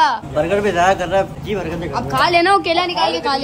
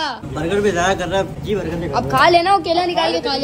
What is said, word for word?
Burger पे जाया कर रहा है जी, बर्गर अब खा लेना, केला निकाल के खा ले।